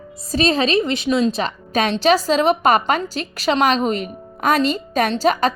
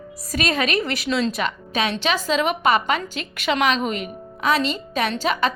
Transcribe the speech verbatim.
श्रीहरी विष्णूंच्या त्यांच्या सर्व पापांची क्षमा होईल आणि त्यांच्या